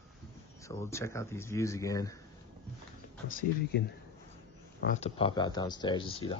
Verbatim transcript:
So we'll check out these views again. Let's see if you can, I'll have to pop out downstairs to see the